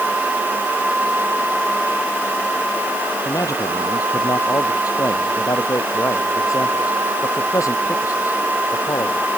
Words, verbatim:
The magical meanings could not all be explained without a great variety of examples, but for present purposes, the following.